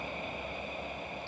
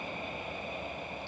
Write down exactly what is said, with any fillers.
(no speech)